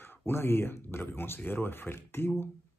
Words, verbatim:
Una guía de lo que considero efectivo